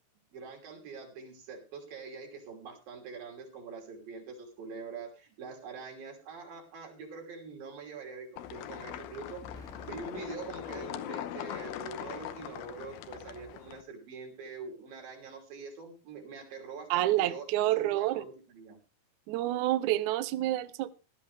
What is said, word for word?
gran cantidad de insectos que hay ahí que son bastante grandes, como las serpientes, las culebras, las arañas. Ah, ah, ah, yo creo que no me llevaría de comer con eso. Incluso vi un video como que de inodoros, pues salía como una serpiente, una araña, no sé, y eso me, me aterró bastante. ¡Hala, Yo qué horror! definitivamente no. No, hombre, no, sí me da el sopapo.